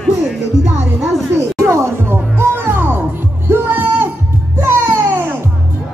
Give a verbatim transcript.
quello di dare la sveglia.